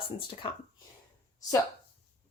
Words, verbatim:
lessons to come. So